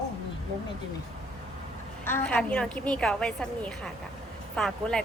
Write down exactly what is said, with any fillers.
โอ้ยล้มในตัวนี้ค่ะพี่น้องคลิปนี้ก็เอาไว้ซ้ำนี้ค่ะฝากกดไลค์